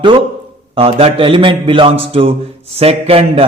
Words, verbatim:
to uh, that element belongs to second